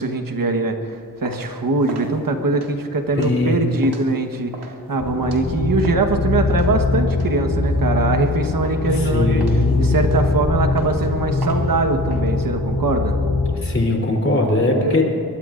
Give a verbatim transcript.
a gente vê ali, né, fast food, vê tanta coisa que a gente fica até meio perdido, né, a gente, ah, vamos ali, que, e o girafas também atrai bastante criança, né, cara, a refeição ali, que de certa forma, ela acaba sendo mais saudável também, você não concorda? Sim, eu concordo, é porque